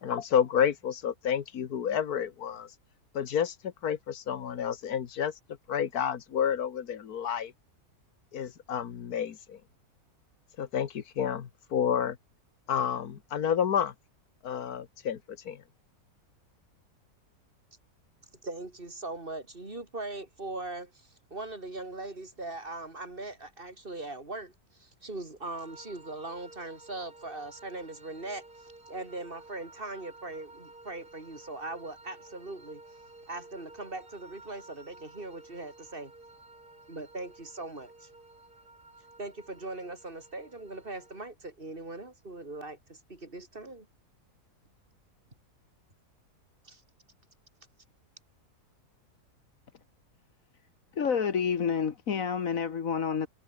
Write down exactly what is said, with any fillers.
And I'm so grateful. So thank you, whoever it was. But just to pray for someone else and just to pray God's word over their life is amazing. So thank you, Kim, for um, another month of ten for ten. Thank you so much. You prayed for one of the young ladies that um, I met actually at work. She was um, she was a long-term sub for us. Her name is Renette. And then my friend Tanya prayed, prayed for you. So I will absolutely ask them to come back to the replay so that they can hear what you had to say. But thank you so much. Thank you for joining us on the stage. I'm going to pass the mic to anyone else who would like to speak at this time. Good evening, Kim, and everyone on the